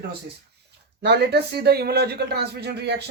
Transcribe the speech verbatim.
doses. Now let us see the immunological transfusion reaction.